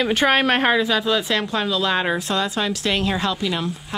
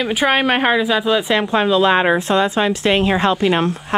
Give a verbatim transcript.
I'm trying my hardest not to let Sam climb the ladder, so that's why I'm staying here helping him.